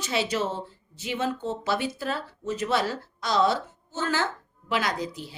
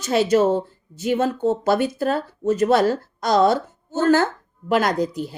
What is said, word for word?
है जो जीवन को पवित्र, उज्जवल और पूर्ण बना देती है।